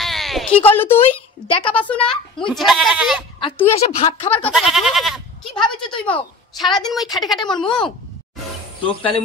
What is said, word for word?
কি করলু তুই? দেখা পাসু না মুই ছাড়তাছি আর তুই এসে ভাত খাবার কথা বলছিস? কি ভাবিছ তুই বউ? সারা দিন মুই খাটে খাটে মরমু। তোক তাহলে